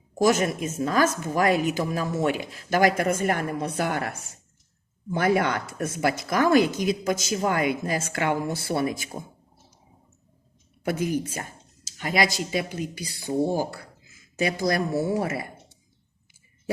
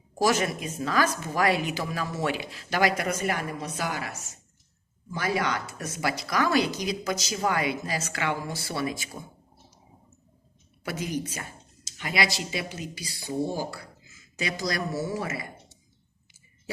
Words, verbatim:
Кожен із нас буває літом на морі. Давайте розглянемо зараз малят з батьками, які відпочивають на яскравому сонечку. Подивіться, гарячий теплий пісок, тепле море.